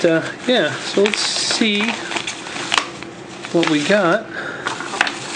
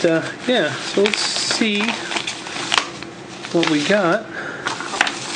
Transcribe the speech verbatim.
Uh, yeah, so let's see what we got.